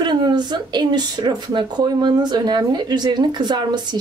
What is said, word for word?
Fırınınızın en üst rafına koymanız önemli. Üzerinin kızarması için.